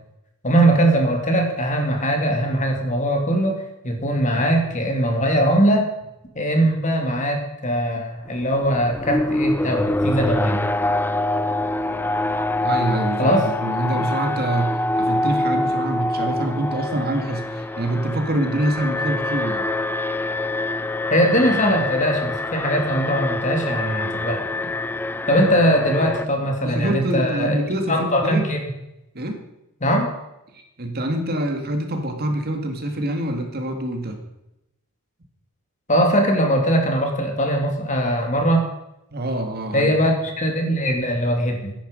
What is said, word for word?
ومهما كان زي ما قلت لك، اهم حاجه اهم حاجه في الموضوع كله يكون معاك يا اما مغير عمله، يا اما معاك آه، اللي هو كارت ايه دولي، فيزا دوليه. ايوه ايوه خلاص. فاهمك. انت بصراحه انت افدتني في حاجات بصراحه ما كنتش عارفها. انا كنت اصلا عامل حساب، يعني كنت بفكر ان الدنيا اسهل من كده بكتير يعني. هي الدنيا سهله ما تقلقش، بس في حاجات لو انت ما عملتهاش يعني هتتبهدل يعني. طب انت دلوقتي، طب مثلا يعني سافرت انت انت قبل كده؟ سافرت الشنطه كام طيب؟ كيلو؟ ايه؟ نعم. انت يعني انت الحاجات دي طبقتها قبل كده وانت مسافر يعني، ولا انت برضه انت؟ اه فاكر لما قلت لك انا رحت لايطاليا مص... آه مره. اه اه هي عارف. بقى المشكله دي اللي اللي واجهتني.